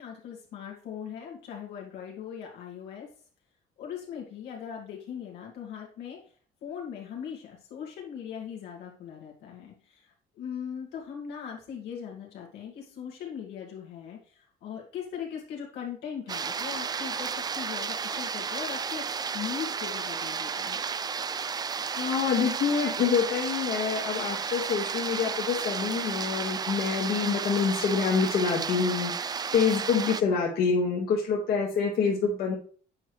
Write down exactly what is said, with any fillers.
आजकल स्मार्टफ़ोन है, चाहे वो एंड्रॉयड हो या आईओएस, और उसमें भी अगर आप देखेंगे ना तो हाथ में फ़ोन में हमेशा सोशल मीडिया ही ज़्यादा खुला रहता है। उम, तो हम ना आपसे ये जानना चाहते हैं कि सोशल मीडिया जो है और किस तरह के उसके जो कंटेंट हैं वो आपके ऊपर सबसे ज़्यादा असर करते हैं और आपके मूड को भी बदल देते हैं? हाँ, देखिए होता ही है। अब आजकल सोशल मीडिया पे जो समय है, मैं भी मतलब इंस्टाग्राम भी चलाती हूँ, फेसबुक भी चलाती हूँ। कुछ लोग तो ऐसे हैं फेसबुक बंद